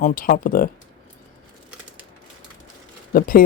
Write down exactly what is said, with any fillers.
on top of the the peel.